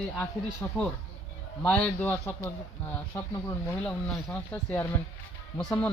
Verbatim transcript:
আখেরি সফর মায়ের দোয়া স্বপ্ন স্বপ্নপূরণ মহিলা উন্নয়ন সংস্থা চেয়ারম্যান মোসাম্মদ